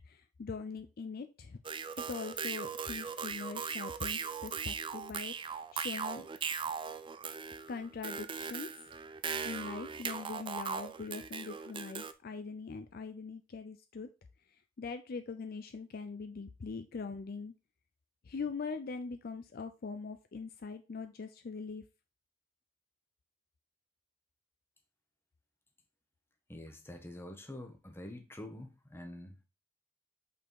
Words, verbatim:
Drowning in it, it also seems humor sharpens perspective by showing contradictions in life. When we laugh, we often recognize irony, and irony carries truth. That recognition can be deeply grounding. Humor then becomes a form of insight, not just relief. Yes, that is also very true. And